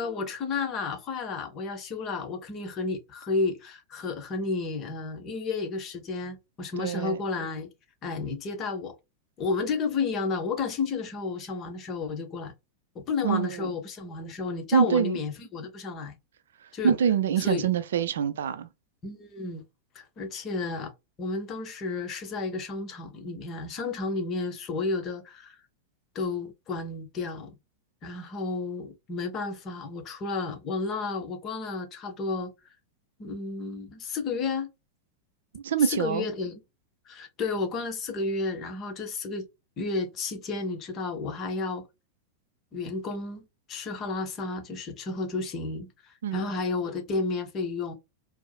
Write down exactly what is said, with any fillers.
我车烂了，坏了，我要修了，我肯定和你可以和和你呃预约一个时间，我什么时候对，过来，哎，你接待我。我们这个不一样的，我感兴趣的时候，我想玩的时候我就过来，我不能玩的时候，嗯，我不想玩的时候，你叫我，你那对你免费我都不想来，就是那对你的影响真所以的非常大。嗯，而且我们当时是在一个商场里面，商场里面所有的都关掉，然后没办法，我除了我那我关了差不多嗯四个月，这么四个月久，的，对，我关了四个月，然后这四个月期间，你知道我还要员工吃喝拉撒，就是吃喝住行，然后嗯，还有我的店面费用。